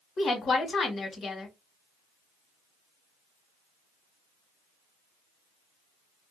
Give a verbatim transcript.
We had quite a time there together.